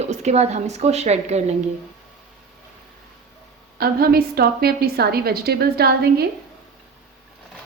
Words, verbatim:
उसके बाद हम इसको श्रेड कर लेंगे। अब हम इस स्टॉक में अपनी सारी वेजिटेबल्स डाल देंगे।